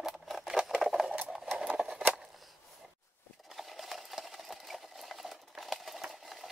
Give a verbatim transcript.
(no speech)